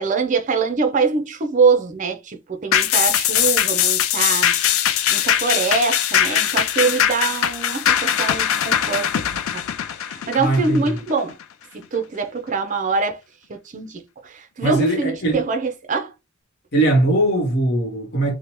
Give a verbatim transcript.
Tailândia, a Tailândia é um país muito chuvoso, né? Tipo, tem muita chuva, muita, muita floresta, né? Então o filme dá uma sensação de conforto. Mas é um ah, filme entendi. muito bom. Se tu quiser procurar uma hora, eu te indico. Tu viu Mas um ele, filme de ele, terror recente? Ah? Ele é novo? Como é